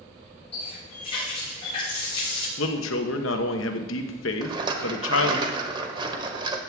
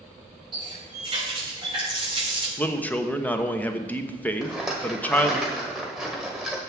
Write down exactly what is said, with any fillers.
Little children not only have a deep faith, but a child